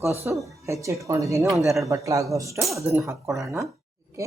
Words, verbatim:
ಕೋಸು ಹೆಚ್ಚಿಟ್ಕೊಂಡಿದ್ದೀನಿ, ಒಂದೆರಡು ಬಟ್ಲು ಆಗೋಷ್ಟು ಅದನ್ನು ಹಾಕ್ಕೊಳ್ಳೋಣ. ಅದಕ್ಕೆ